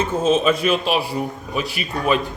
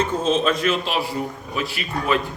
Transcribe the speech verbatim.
Великого ажіотажу очікувати